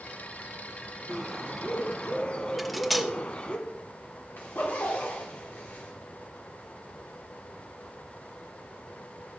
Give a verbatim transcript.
(no speech)